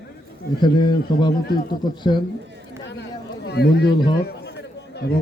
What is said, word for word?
এখানে সভাপতিত্ব করছেন মঞ্জুল হক।